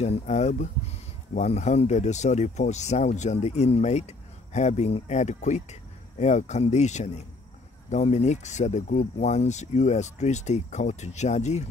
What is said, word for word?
Of one hundred thirty-four thousand inmates having adequate air conditioning. Dominic said the Group one's U S District Court judge